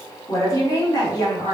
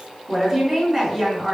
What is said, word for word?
What if you name that young artist?